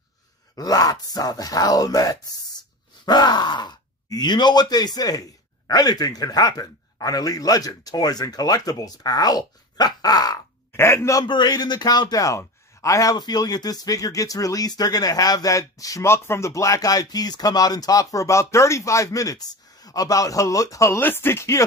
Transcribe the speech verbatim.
Lots of helmets! Ah! You know what they say. Anything can happen on Elite Legend Toys and Collectibles, pal. Ha ha! At number eight in the countdown, I have a feeling if this figure gets released, they're going to have that schmuck from the Black Eyed Peas come out and talk for about thirty-five minutes about hol holistic healing.